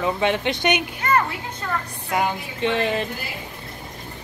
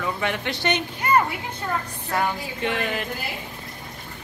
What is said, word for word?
Over by the fish tank? Yeah, we can show up. Sounds good.